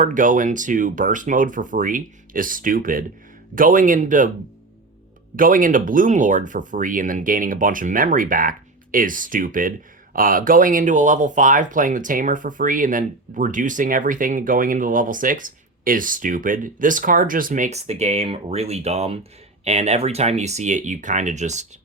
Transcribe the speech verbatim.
go into burst mode for free is stupid. Going into going into Bloomlord for free and then gaining a bunch of memory back is stupid. Uh, going into a level five, playing the Tamer for free, and then reducing everything going into level six is stupid. This card just makes the game really dumb, and every time you see it, you kind of just